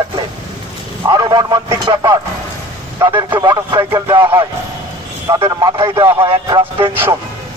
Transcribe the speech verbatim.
থাকলে আরো মর্মান্তিক ব্যাপার, তাদেরকে মোটরসাইকেল দেওয়া হয়, তাদের মাথায় দেওয়া হয় এক রাশ টেনশন।